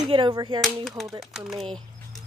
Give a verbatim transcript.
You get over here and you hold it for me.